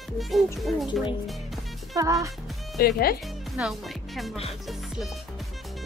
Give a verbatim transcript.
Oh my. Ah. Are you okay? No, my camera just slipped.